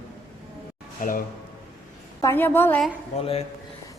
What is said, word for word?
Halo. Tanya boleh? Boleh.